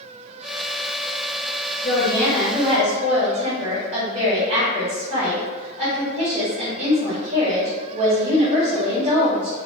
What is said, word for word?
Georgiana, who had a spoiled temper, a very acrid spite, a capricious and insolent carriage, was universally indulged.